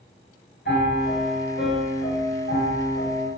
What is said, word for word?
(no speech)